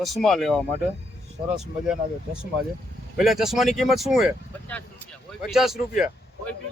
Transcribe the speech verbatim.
ચશ્મા લેવા માટે સરસ મજાના ચશ્મા છે. પેલા ચશ્માની કિંમત શું છે? પચાસ રૂપિયા. પચાસ રૂપિયા.